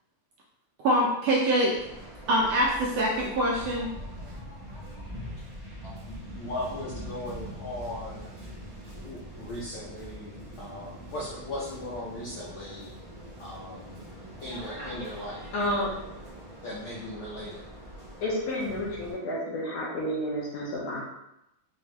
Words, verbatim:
Quan, K J, um, ask the second question. What was going on recently? Um, what's what's been going on recently um, in your in your life Um, that may be related? it's been new changes that's been happening in the sense of my